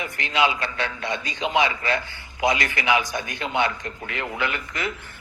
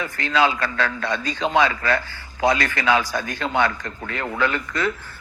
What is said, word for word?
phenol content அதிகமாக இருக்கிற polyphenols அதிகமாக இருக்கக்கூடிய உடலுக்கு